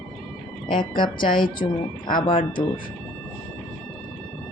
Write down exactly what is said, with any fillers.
এক কাপ চায়ে চুমুক, আবার দৌড়।